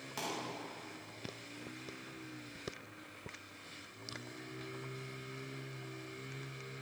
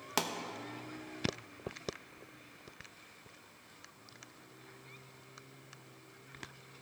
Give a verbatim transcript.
(no speech)